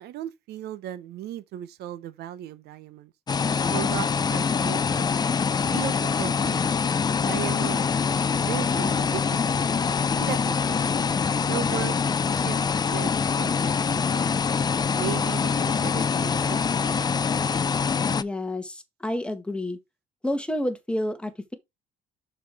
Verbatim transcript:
I don't feel the need to resolve the value of diamonds. Well, not because nature feels broken. Diamonds live in ambiguity. That's okay. Silver is the easiest to blend into complexity. Maybe closure would feel safer. Yes, I agree. Closure would feel artificial.